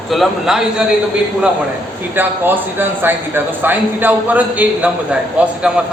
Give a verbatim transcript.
તો લંબ ના વિચારીએ તો બે ખૂણા મળે, થીટા cos થીટા અને sin થીટા. તો sin થીટા ઉપર જ એક લંબ થાય, cos થીટામાં